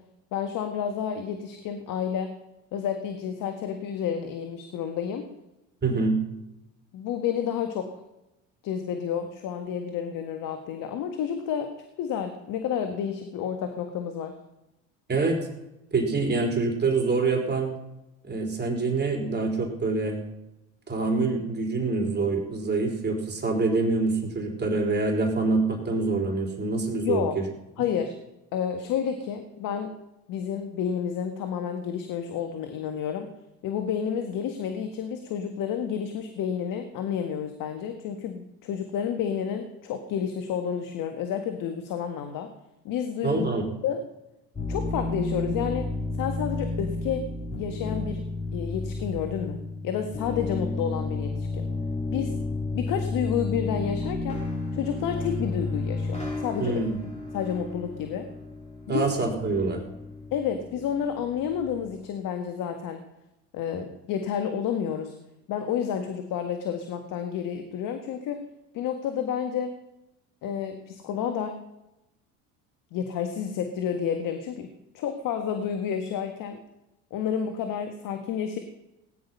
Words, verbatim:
Ben şu an biraz daha yetişkin, aile, özellikle cinsel terapi üzerine eğilmiş durumdayım. Hı hı. Bu beni daha çok cezbediyor şu an diyebilirim gönül rahatlığıyla. Ama çocuk da çok güzel. Ne kadar değişik bir ortak noktamız var. Evet. Peki yani çocukları zor yapan e, sence ne? Daha çok böyle tahammül gücün mü zor, zayıf yoksa sabredemiyor musun çocuklara veya laf anlatmakta mı zorlanıyorsun? Nasıl bir zorluk Yo, yaşıyorsun? hayır. Ee, şöyle ki ben bizim beynimizin tamamen gelişmemiş olduğuna inanıyorum. Ve bu beynimiz gelişmediği için biz çocukların gelişmiş beynini anlayamıyoruz bence. Çünkü çocukların beyninin çok gelişmiş olduğunu düşünüyorum. Özellikle duygusal anlamda. Biz Allah Allah. duygularımızı çok farklı yaşıyoruz. Yani sen sadece öfke yaşayan bir e, yetişkin gördün mü? Ya da sadece mutlu olan bir yetişkin. Biz birkaç duyguyu birden yaşarken çocuklar tek bir duyguyu yaşıyorlar. Sadece öfke, Hmm. sadece mutluluk gibi. Daha Biz saf duyuyorlar. evet, biz onları anlayamadığımız için bence zaten e, yeterli olamıyoruz. Ben o yüzden çocuklarla çalışmaktan geri duruyorum. Çünkü bir noktada bence e, psikoloğa da yetersiz hissettiriyor diyebilirim. Çünkü çok fazla duygu yaşarken onların bu kadar sakin yaşayıp